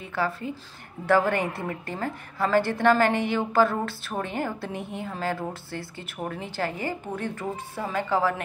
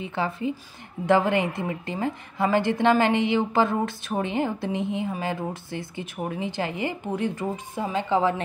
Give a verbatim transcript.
काफ़ी दब रही थी मिट्टी में। हमें जितना मैंने ये ऊपर रूट्स छोड़ी हैं उतनी ही हमें रूट्स इसकी छोड़नी चाहिए, पूरी रूट्स हमें कवर नहीं